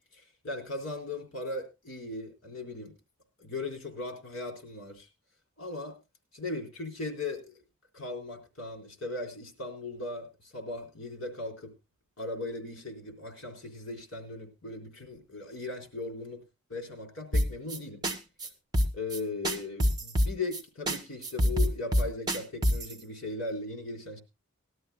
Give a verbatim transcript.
Yani kazandığım para iyi, ne bileyim, görece çok rahat bir hayatım var. Ama işte ne bileyim, Türkiye'de kalmaktan işte veya işte İstanbul'da sabah yedide kalkıp arabayla bir işe gidip akşam sekizde işten dönüp böyle bütün böyle iğrenç bir yorgunluk yaşamaktan pek memnun değilim. Ee, Bir de tabii ki işte bu yapay zeka, teknoloji gibi şeylerle, yeni gelişen